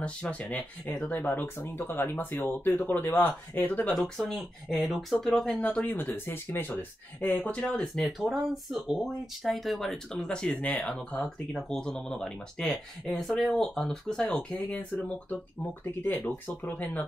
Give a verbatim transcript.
話しましたよね。えー、例えば、ロキソニンとかがありますよ、というところでは、えー、例えば、ロキソニン、えー、ロキソプロフェンナトリウムという正式名称です。えー、こちらはですね、トランス オーエイチ 体と呼ばれる、ちょっと難しいですね、あの、科学的な構造のものがありまして、えー、それを、あの、副作用を軽減する目的で、ロキソプロフェンナ